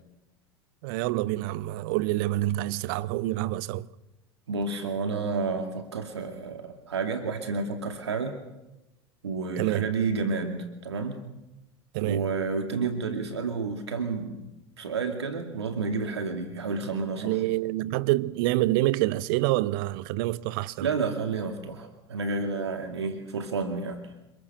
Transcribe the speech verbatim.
يلا بينا يا عم، قول لي اللعبة اللي انت عايز تلعبها ونلعبها سوا. بص، هو انا هفكر في حاجه، واحد فينا يفكر في حاجه، والحاجه تمام. دي جماد. تمام. تمام. والتاني يفضل يساله كم سؤال كده لغايه ما يجيب الحاجه دي، يحاول يخمنها صح. يعني نحدد نعمل ليميت للأسئلة ولا نخليها مفتوحة لا أحسن؟ لا، خليها مفتوحه، احنا كده كده يعني ايه فور فن يعني.